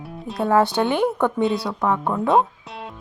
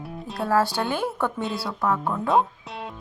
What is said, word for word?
ಈಗ ಲಾಸ್ಟಲ್ಲಿ ಕೊತ್ತಂಬರಿ ಸೊಪ್ಪು ಹಾಕ್ಕೊಂಡು